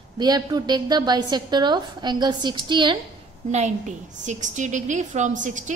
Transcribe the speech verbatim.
We have to take the bisector of angle sixty and ninety. sixty degree, from sixty